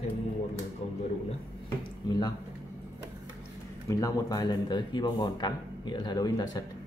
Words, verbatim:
thêm nguồn rồi còn vừa đủ nữa. Mình lau mình lau một vài lần tới khi bong bóng trắng nghĩa là đầu in là sạch.